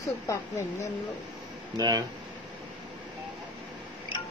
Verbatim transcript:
สึกปากเหม็นเงินลูกนะ